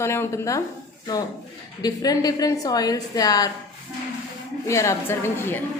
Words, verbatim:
ఉంటుందా? No, different different soils they are we are observing here.